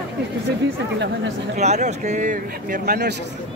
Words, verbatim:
Se piensa que la van a sacar. Claro, es que mi hermano es